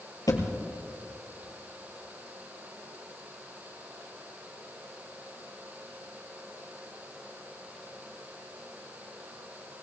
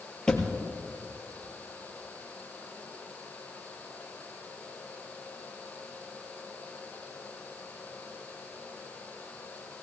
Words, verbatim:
(no speech)